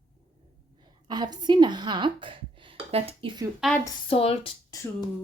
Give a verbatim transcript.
I have seen a hack that if you add salt to